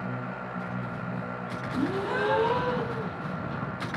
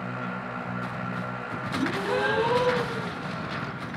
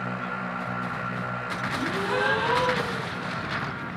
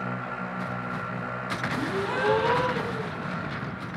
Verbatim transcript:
(no speech)